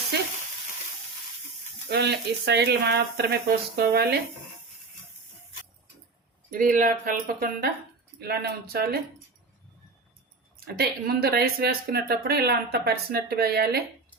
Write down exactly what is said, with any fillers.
ఈ సైడ్లు మాత్రమే పోసుకోవాలి. ఇది ఇలా కలపకుండా ఇలానే ఉంచాలి. అంటే ముందు రైస్ వేసుకునేటప్పుడు ఇలా అంతా పరిచినట్టు వేయాలి.